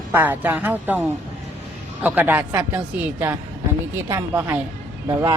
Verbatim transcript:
ป่าจะเฮาต้องเอากระดาษซับจังซี่จ้ะอันนี้ที่ทำบ่ให้แบบว่า